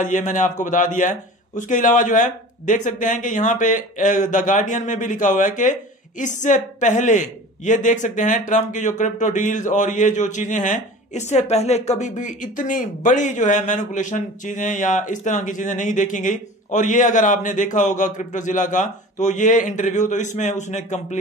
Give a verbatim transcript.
ये मैंने आपको बता दिया है। उसके अलावा जो है देख सकते हैं कि यहाँ पे द गार्डियन में भी लिखा हुआ है कि इससे पहले, ये देख सकते हैं ट्रम्प की जो क्रिप्टो डील्स और ये जो चीजें हैं, इससे पहले कभी भी इतनी बड़ी जो है मैनिपुलेशन चीजें या इस तरह की चीजें नहीं देखी गई। और ये अगर आपने देखा होगा क्रिप्टोजिला का, तो ये इंटरव्यू तो इसमें उसने कंप्लीट